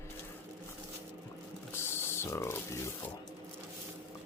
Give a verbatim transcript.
It's so beautiful.